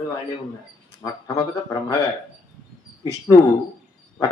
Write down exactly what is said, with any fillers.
వాళ్ళే ఉన్నారు. మొట్టమొదట బ్రహ్మగారు, విష్ణువు